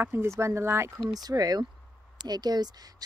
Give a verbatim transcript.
happens is when the light comes through, it goes